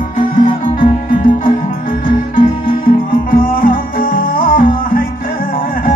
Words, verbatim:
(no speech)